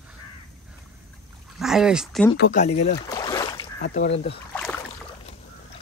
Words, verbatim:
नाही गाईस तीन पक आली गेलं आतापर्यंत.